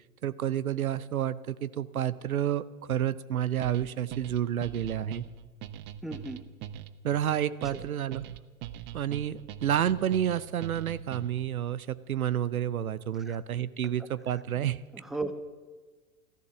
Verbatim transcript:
तर कधी-कधी असं वाटतं, की तो पात्र खरंच माझ्या आयुष्याशी जोडला गेला आहे. हं, हं. तर हा एक अच्छा. पात्र झालं आणि लहानपणी असताना नाही का आम्ही अ, शक्तिमान वगैरे बघायचो. म्हणजे आता हे टीव्हीचं पात्र आहे. हो.